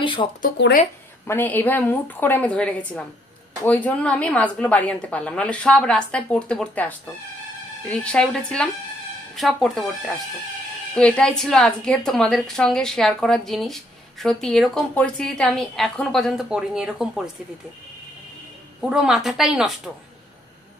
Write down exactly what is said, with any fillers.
আমি শক্ত করে মানে এইভাবে মুট করে আমি ধরে রেখেছিলাম, ওই জন্য আমি মাছগুলো বাড়ি আনতে পারলাম, নাহলে সব রাস্তায় পড়তে পড়তে আসতো। রিক্সায় উঠেছিলাম, সব পড়তে পড়তে আসতো। তো এটাই ছিল আজকের তোমাদের সঙ্গে শেয়ার করার জিনিস। সত্যি এরকম পরিস্থিতিতে আমি এখনো পর্যন্ত পড়িনি, এরকম পরিস্থিতিতে পুরো মাথাটাই নষ্ট।